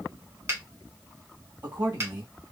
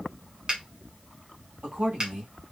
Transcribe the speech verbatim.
Accordingly,